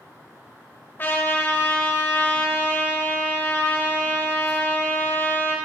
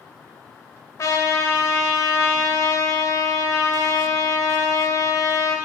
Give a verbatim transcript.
(no speech)